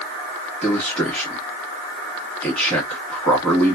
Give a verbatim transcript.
Illustration: a check properly